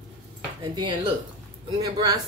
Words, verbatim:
And then look, remember I